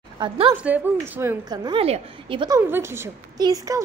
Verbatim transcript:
Однажды я был на своем канале и потом выключил и искал